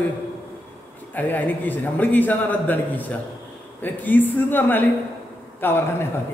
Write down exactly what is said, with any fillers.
അതിന് കീശ, നമ്മൾ കീശ എന്ന് പറഞ്ഞാൽ ഇതാണ് കീശ. പിന്നെ കീസ് എന്ന് പറഞ്ഞാൽ കവർ തന്നെ.